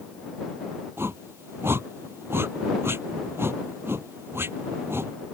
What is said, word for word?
(no speech)